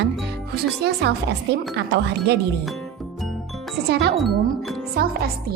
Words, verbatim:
khususnya self-esteem atau harga diri. Secara umum, self-esteem